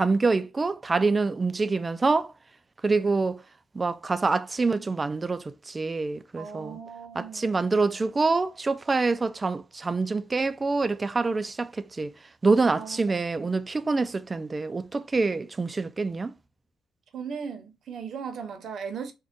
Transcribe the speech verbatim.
잠겨 있고 다리는 움직이면서 그리고 막 가서 아침을 좀 만들어 줬지. 그래서 어, 아침 만들어 주고 소파에서 잠, 잠 좀 깨고 이렇게 하루를 시작했지. 너는 아, 아침에 오늘 피곤했을 텐데 어떻게 정신을 깼냐? 저는 그냥 일어나자마자 에너지